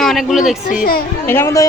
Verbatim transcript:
অনেকগুলো দেখছি এখানে মধ্যে